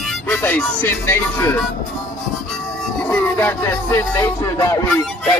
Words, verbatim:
with a sin nature. You see, that, that sin nature that we that